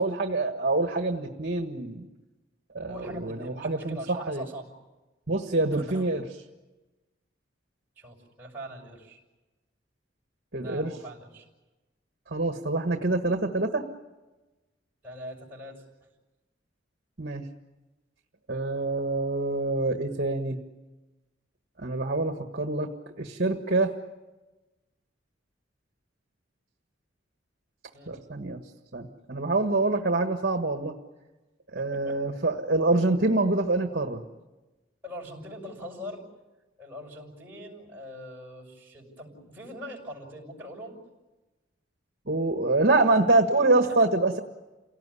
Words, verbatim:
اقول حاجه اقول حاجه من اتنين. آه، قول حاجه من ولو الاثنين، مش حاجه فيهم مشكله عشان صح. حاسسها صعبه. بص، يا دولفين يا قرش. شاطر، ده فعلا القرش. ده هو القرش. فعلا القرش. خلاص، طب احنا كده تلاتة تلاتة. تلاتة تلاتة. ماشي. آه... ايه تاني؟ انا بحاول افكر لك الشركة. لا، ثانية بس ثانية، انا بحاول ادور لك على حاجة صعبة والله. آه... فالارجنتين موجودة في انهي قارة؟ الارجنتين؟ انت بتهزر. الارجنتين آه ش... طب في في دماغي قارتين، ممكن اقولهم. و... لا، ما انت هتقول يا اسطى هتبقى